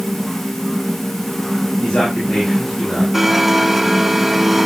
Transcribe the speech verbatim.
These occupations do not.